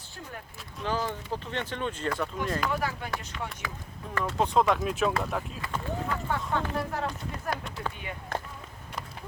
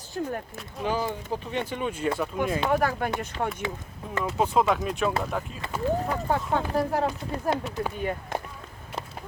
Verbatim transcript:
Z czym lepiej? Chodź. No, bo tu więcej ludzi jest, a tu mniej. Po schodach będziesz chodził. No, po schodach mnie ciąga takich. Patrz, patrz, patrz, ten zaraz sobie zęby wybije.